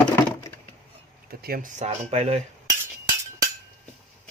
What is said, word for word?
กระเทียมสาดลงไปเลย